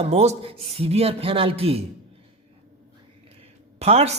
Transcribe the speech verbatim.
the most severe penalty. First